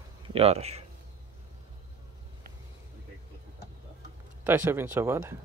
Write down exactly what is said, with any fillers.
Iarăși. Stai să vin să văd.